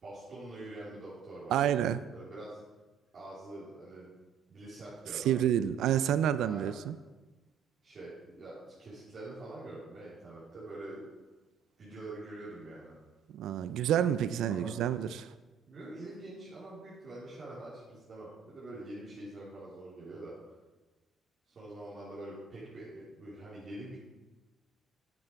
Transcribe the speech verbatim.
Bastonla yürüyen bir doktor var. Aynen. Böyle biraz ağzı hani dili sert bir adam. Sivri dil. Aynen, sen nereden Aynen. biliyorsun? Şey ya kesitlerini falan gördüm ya internette. Böyle videoları görüyordum yani. Aa, güzel mi peki, sence Sonra güzel midir? böyle ilginç ama büyük ihtimalle şu an açıp izlemem. Bir de böyle yeni bir şey izlemek bana zor geliyor da. Son zamanlarda böyle pek bir, bir- hani yeni bir